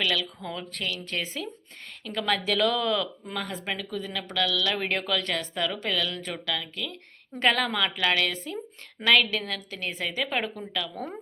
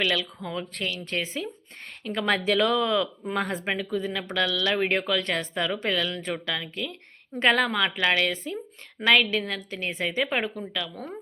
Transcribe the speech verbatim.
పిల్లలకు హోంవర్క్ చేయించేసి ఇంకా మధ్యలో మా హస్బెండ్ కుదిరినప్పుడల్లా వీడియో కాల్ చేస్తారు పిల్లల్ని చూడటానికి. ఇంకా అలా మాట్లాడేసి నైట్ డిన్నర్ తినేసి అయితే పడుకుంటాము.